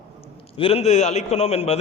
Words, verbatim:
விருந்து அளிக்கணும் என்பது